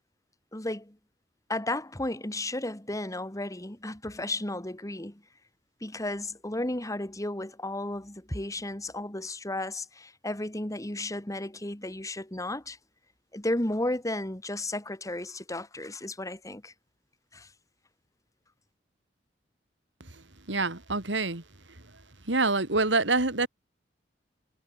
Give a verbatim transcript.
Like, at that point, it should have been already a professional degree, because learning how to deal with all of the patients, all the stress, everything that you should medicate, that you should not, they're more than just secretaries to doctors, is what I think. Yeah. Okay. Yeah. Like, well, that that, that